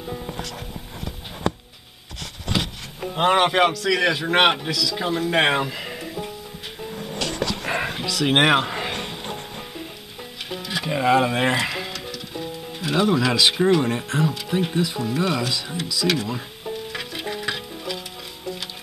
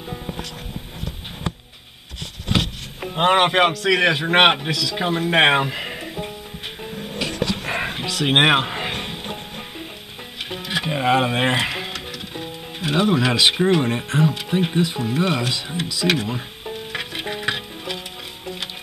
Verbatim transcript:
I don't know if y'all can see this or not, but this is coming down. You see now. Get out of there. That other one had a screw in it. I don't think this one does. I didn't see one.